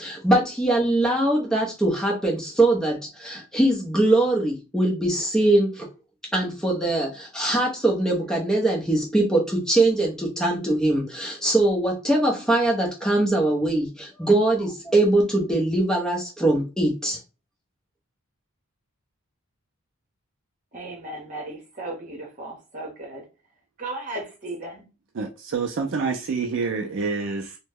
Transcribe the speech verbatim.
But he allowed that to happen so that his glory will be seen, and for the hearts of Nebuchadnezzar and his people to change and to turn to him. So whatever fire that comes our way, God is able to deliver us from it. Amen, Meddy. So beautiful. So good. Go ahead, Stephen. Uh, so something I see here is